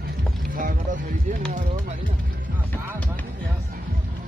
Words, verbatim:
Vào nó đã thấy riêng rồi mà đấy.